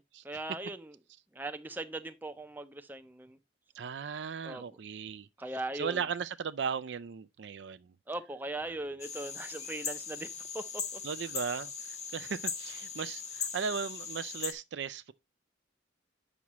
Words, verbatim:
Kaya ayun, kaya nag-decide na din po akong mag-resign nun. Ah, Opo, okey. kaya So, wala ka ayun. na sa trabahong 'yan ngayon? Opo, kaya ayun, ito nasa freelance na din po. Oh, 'di ba? Mas alam mo mas less stressful